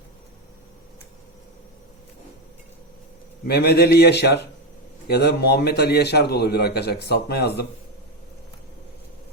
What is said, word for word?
Mehmet Ali Yaşar ya da Muhammed Ali Yaşar da olabilir arkadaşlar. Kısaltma yazdım.